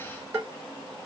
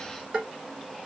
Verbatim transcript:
(no speech)